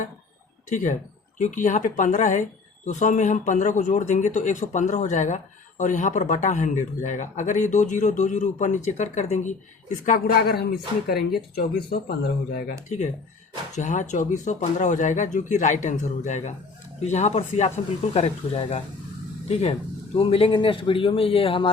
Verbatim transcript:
ठीक है, क्योंकि यहाँ पे पंद्रह है तो सौ में हम पंद्रह को जोड़ देंगे तो एक सौ पंद्रह हो जाएगा और यहाँ पर बटा हंड्रेड हो जाएगा। अगर ये दो जीरो दो जीरो ऊपर नीचे कर कर देंगी, इसका गुणा अगर हम इसमें करेंगे तो चौबीस सौ पंद्रह हो जाएगा। ठीक है, जहाँ चौबीस सौ पंद्रह हो जाएगा जो कि राइट आंसर हो जाएगा। तो यहाँ पर सी ऑप्शन बिल्कुल करेक्ट हो जाएगा। ठीक है, तो मिलेंगे नेक्स्ट वीडियो में। ये हमारा